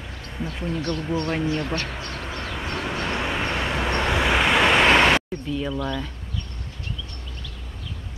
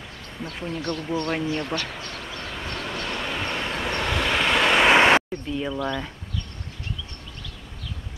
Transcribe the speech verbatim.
на фоне голубого неба. Белая.